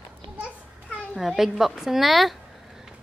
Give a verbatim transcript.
A big box in there.